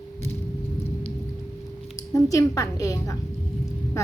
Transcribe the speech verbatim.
น้ำจิ้มปั่นเองค่ะ